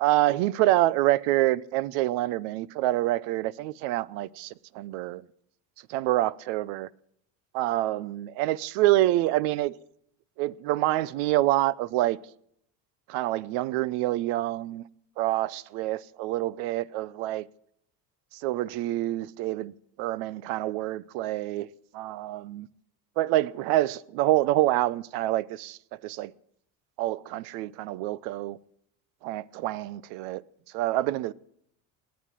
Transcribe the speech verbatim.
Uh, he put out a record, M J Lenderman. He put out a record. I think it came out in like September, September, October. Um, and it's really, I mean, it it reminds me a lot of like kind of like younger Neil Young crossed with a little bit of like Silver Jews, David Berman kind of wordplay. Um, but like has the whole the whole album's kind of like this got this like alt country kind of Wilco twang to it. So I've been into